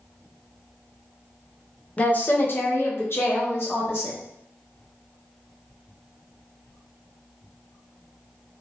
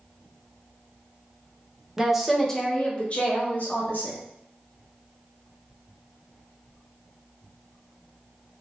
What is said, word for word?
The cemetery of the jail is opposite.